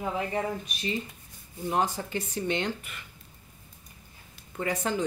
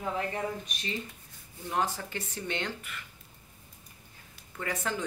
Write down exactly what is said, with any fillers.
Já vai garantir o nosso aquecimento por essa noite.